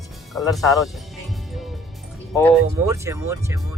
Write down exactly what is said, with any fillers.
Colour સારો છે. ઓ મોર છે મોર છે મોર